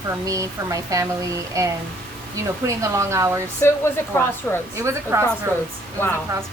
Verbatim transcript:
for me, for my family, and, you know, putting the long hours. So it was a crossroads. It was a crossroads. A crossroads. It wow. was a crossroads.